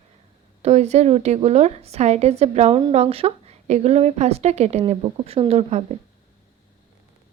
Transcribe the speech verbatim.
তো এই যে রুটিগুলোর সাইডের যে ব্রাউন অংশ এগুলো আমি ফার্স্টে কেটে নেব খুব সুন্দরভাবে।